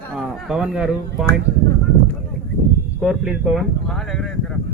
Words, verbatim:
పవన్ గారు points score please Pawan.